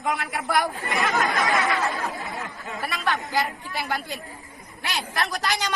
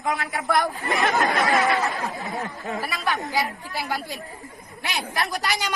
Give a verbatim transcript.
golongan kerbau. Tenang bang, biar kita yang bantuin. Nih, sekarang gue tanya